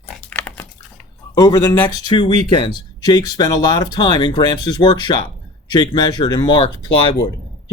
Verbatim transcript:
Over the next two weekends, Jake spent a lot of time in Gramps' workshop. Jake measured and marked plywood.